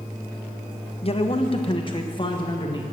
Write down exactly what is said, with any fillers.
Yet I want him to penetrate, find it underneath.